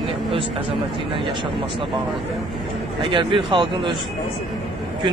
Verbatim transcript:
öz əzəməti ilə yaşatmasına bağlıdır. Əgər bir xalqın öz